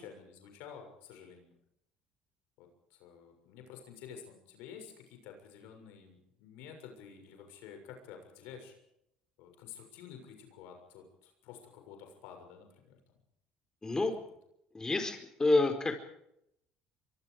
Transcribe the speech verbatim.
реально не звучало, к сожалению. Вот, э, мне просто интересно, вот у тебя есть какие-то определенные методы или вообще как ты определяешь вот, конструктивную критику от вот, просто какого-то впада, да, например, там, Ну, какого-то. если, э, как